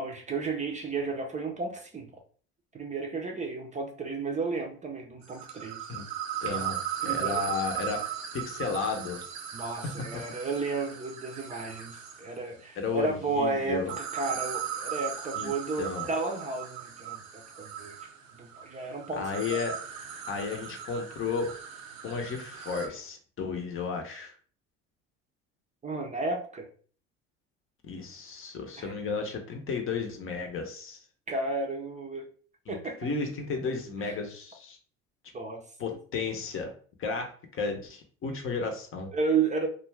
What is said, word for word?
Os que eu joguei, cheguei a jogar foi um ponto cinco. Primeira que eu joguei, um ponto três, mas eu lembro também do um ponto três. Então, era, era pixelado. Nossa, era, eu lembro das imagens. Era, era, era boa a época, cara. Era a época boa do, então, da Lan House, né? Que era a época boa. Já era um ponto cinco. Aí, é, aí a gente comprou uma GeForce dois, eu acho. Hum, na época? Isso, se eu não me engano, ela tinha trinta e dois megas. Caramba! Incríveis trinta e dois megas de Nossa. potência gráfica de última geração. Era, era